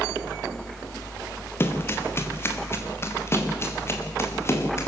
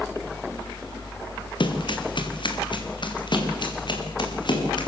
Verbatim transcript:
(no speech)